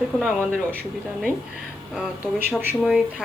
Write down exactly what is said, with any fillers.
কোনো আমাদের অসুবিধা নেই, তবে সবসময়